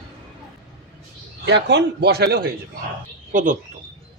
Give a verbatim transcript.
এখন বসালে হয়ে যাবে প্রদত্ত।